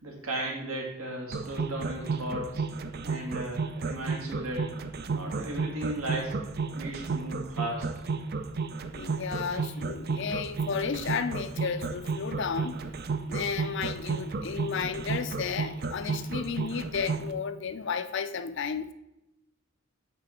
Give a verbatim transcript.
the kind that uh, slows down your thoughts and uh, reminds you that not everything in life needs to move fast. Yeah, sh- in forest and nature should slow down. And my you- reminder say, honestly, we need that more than Wi Fi sometimes.